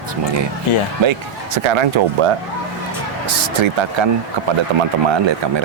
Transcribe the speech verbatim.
semuanya. Iya. Baik, sekarang coba ceritakan kepada teman-teman, lihat kamera